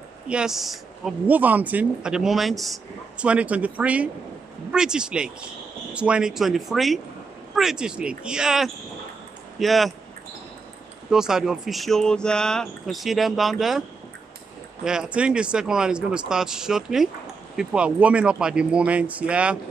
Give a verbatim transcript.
yes, of Wolverhampton at the moment, twenty twenty-three British League. twenty twenty-three British League. Yeah, yeah. Those are the officials. Uh, you can see them down there. Yeah, I think the second round is going to start shortly. People are warming up at the moment. Yeah.